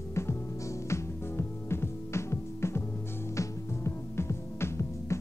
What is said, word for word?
(no speech)